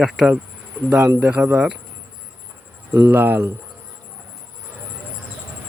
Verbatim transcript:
একটা ধান দেখা যার লাল